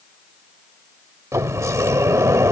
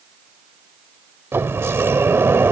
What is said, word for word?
(no speech)